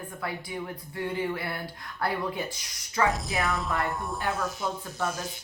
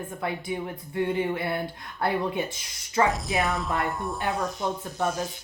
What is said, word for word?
Because if I do, it's voodoo and I will get struck down by whoever floats above us.